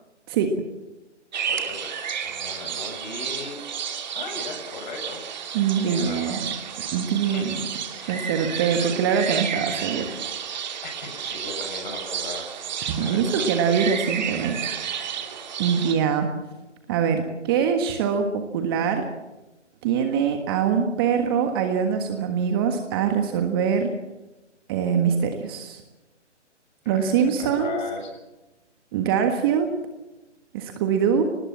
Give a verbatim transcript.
Sì. Dime, dime qué hacer usted, porque la verdad que no estaba segura. Digo, también no me acordaba. Dijo que la vi recientemente. Ya. A ver, ¿qué show popular tiene a un perro ayudando a sus amigos a resolver eh, misterios? Los Simpsons, Garfield, Scooby-Doo